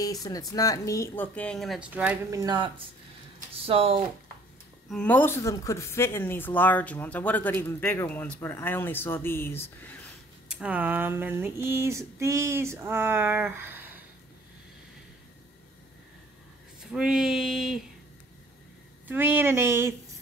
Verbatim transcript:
and it's not neat looking and it's driving me nuts. So most of them could fit in these large ones. I would have got even bigger ones, but I only saw these. Um, and these, these are three, three and an eighth